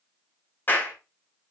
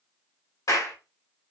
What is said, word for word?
(no speech)